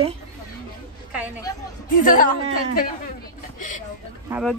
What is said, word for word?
काय नाही तिचं हा बघ